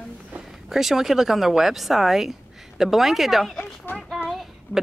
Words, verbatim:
Christian, we could look on their website. The blanket don't.